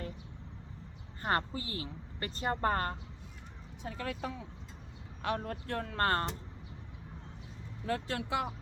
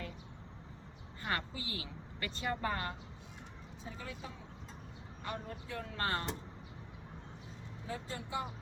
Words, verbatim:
หาผู้หญิงไปเที่ยวบาร์ฉันก็เลยต้องเอารถยนต์มารถยนต์ก็